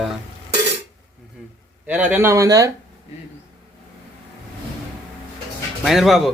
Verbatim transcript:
ఏరా తిన్నా మహేందర్ మహేందర్ బాబు